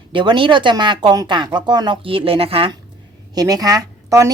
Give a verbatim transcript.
เดี๋ยววันนี้เราจะมากองกากแล้วก็น็อกยีสต์เลยนะคะเห็นไหมคะตอนนี้